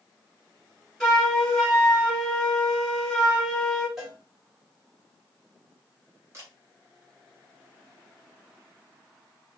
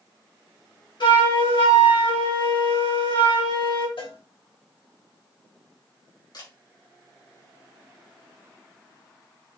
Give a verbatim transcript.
(no speech)